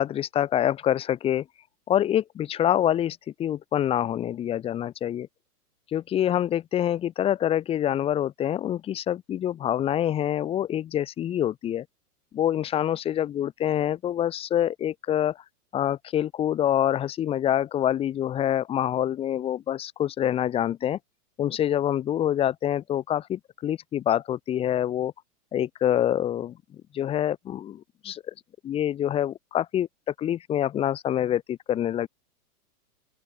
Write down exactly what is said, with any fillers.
रिश्ता कायम कर सके और एक बिछड़ाव वाली स्थिति उत्पन्न ना होने दिया जाना चाहिए। क्योंकि हम देखते हैं कि तरह-तरह के जानवर होते हैं, उनकी सबकी जो भावनाएँ हैं, वो एक जैसी ही होती है। वो इंसानों से जब जुड़ते हैं, तो बस एक अ, खेल-कूद और हँसी-मज़ाक वाली जो है माहौल में वो बस खुश रहना जानते हैं। उनसे जब हम दूर हो जाते हैं, तो काफ़ी तकलीफ़ की बात होती है। वो एक अ, जो है उम, स ये जो है काफ़ी तकलीफ़ में अपना समय व्यतीत करने लग